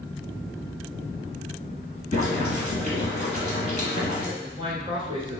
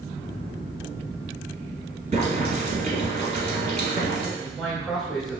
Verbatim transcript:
You're playing Crossface.